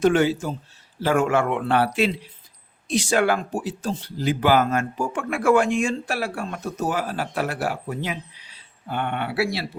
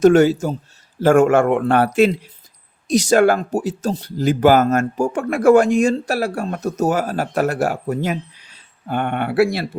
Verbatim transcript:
tuloy itong laro-laro natin. Isa lang po itong libangan po. Pag nagawa niyo yun, talagang matutuwa na talaga ako niyan. Uh, ganyan po.